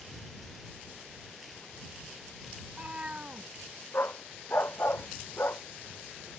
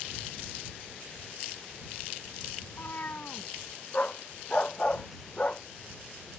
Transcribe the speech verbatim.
(no speech)